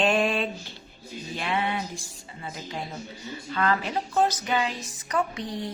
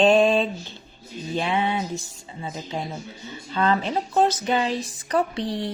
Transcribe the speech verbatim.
egg. Yan, this another kind of ham. And of course, guys, coffee.